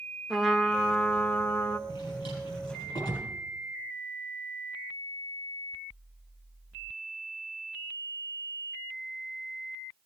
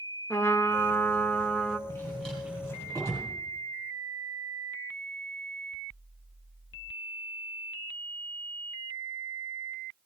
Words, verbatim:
(no speech)